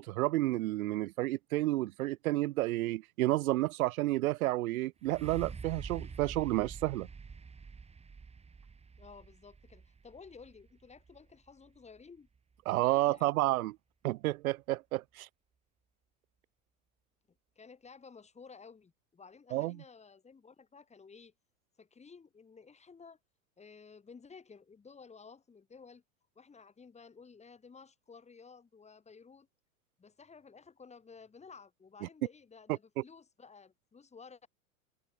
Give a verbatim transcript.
تهربي من من الفريق التاني والفريق التاني يبدا ينظم نفسه عشان يدافع وي... لا لا لا فيها شغل فيها شغل مش سهله. اه بالظبط كده. طب قول لي قول لي انتوا لعبتوا بنك الحظ وانتوا صغيرين؟ اه طبعا. كانت لعبه مشهوره قوي. وبعدين اهالينا زي ما بقول لك بقى كانوا ايه فاكرين ان احنا آه بنذاكر الدول وعواصم الدول واحنا قاعدين بقى نقول دمشق والرياض وبيروت، بس احنا في الاخر كنا بنلعب. وبعدين ده ايه ده ده بفلوس بقى، فلوس ورق